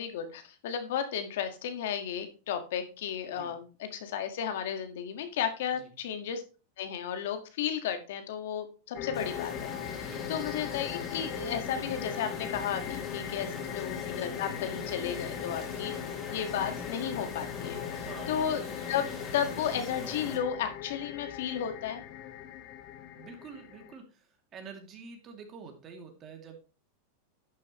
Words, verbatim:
Very good. मतलब बहुत interesting है ये टॉपिक कि जी, एक्सरसाइज से हमारे जिंदगी में क्या क्या जी, चेंजेस होते हैं और लोग फील करते हैं, तो वो सबसे बड़ी बात है। तो मुझे बताइए कि ऐसा भी है, जैसे आपने कहा अभी कि कैसे लोगों की गलत, आप कहीं चले गए तो आपकी ये बात नहीं हो पाती है, हाँ, तो तब तब वो एनर्जी लो एक्चुअली में फील होता है। बिल्कुल, बिल्कुल। एनर्जी तो देखो होता ही होता है जब